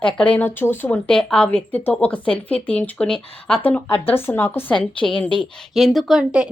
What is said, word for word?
ఎక్కడైనా చూసి ఉంటే ఆ వ్యక్తితో ఒక సెల్ఫీ తీయించుకొని అతను అడ్రస్ నాకు సెండ్ చేయండి. ఎందుకంటే